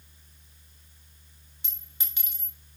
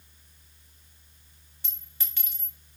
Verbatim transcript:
(no speech)